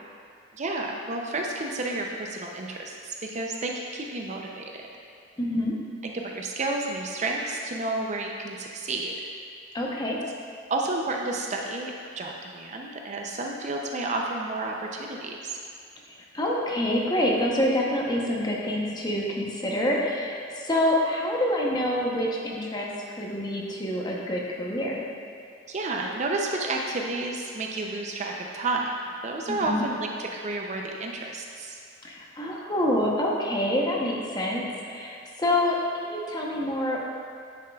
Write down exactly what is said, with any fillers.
Yeah, well, first consider your personal interests because they can keep you motivated. Think about your skills and your strengths to know where you can succeed. It's Okay. also important to study job demand as some fields may offer more opportunities. Okay, great. Those are definitely some good things to consider. So, how do I know which interests could lead to a good career? Yeah, notice which activities make you lose track of time. Those are often Hmm. linked to career worthy interests. Oh, okay, that makes sense. So, can you tell me more?